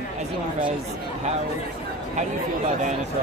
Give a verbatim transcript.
As Young Fez, how how do you feel about the N F L